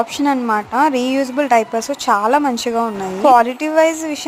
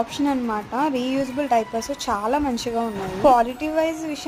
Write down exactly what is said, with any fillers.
Option అన్నమాట. Reusable diapers చాలా మంచిగా ఉన్నాయి. క్వాలిటీ వైజ్ విషయం